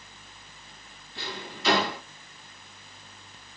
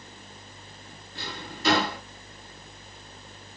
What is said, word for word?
(no speech)